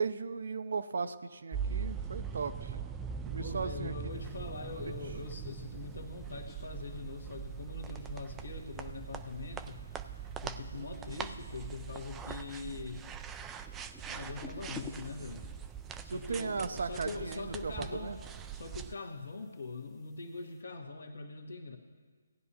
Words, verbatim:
queijo e um alface que tinha aqui, foi top. Fui sozinho aqui. Vou te falar, eu, eu, eu, eu sinto muita vontade de fazer de novo, só que como eu tô no churrasqueiro, eu tô no meu apartamento, eu fico mó triste, porque por causa que... Tu tem a sacadinha do teu apartamento? Só que o carvão, pô, não, não tem gosto de carvão, aí pra mim não tem graça.